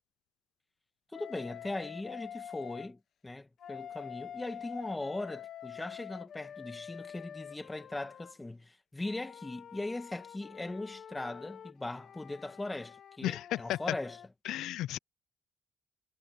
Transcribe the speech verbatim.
Tudo bem, até aí a gente foi, né, pelo caminho. E aí tem uma hora, tipo, já chegando perto do destino, que ele dizia pra entrar, tipo assim, vire aqui. E aí esse aqui era uma estrada de barro por dentro da floresta, porque é uma floresta.